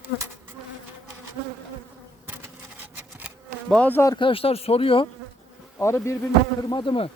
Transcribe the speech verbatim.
Bazı arkadaşlar soruyor. Arı birbirini kırmadı mı?